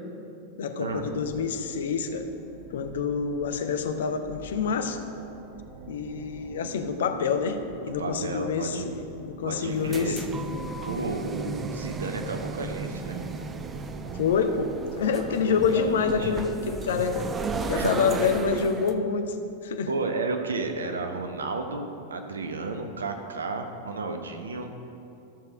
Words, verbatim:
da Copa de dois mil e seis, cara, quando a seleção tava com um timaço e assim, no papel, né? E não conseguiu vencer. Não conseguiu vencer. Foi. É, porque ele jogou demais, acho que aquele cara tava velho, mas jogou muito. Pô, era o quê? Era Ronaldo, Adriano, Kaká, Ronaldinho.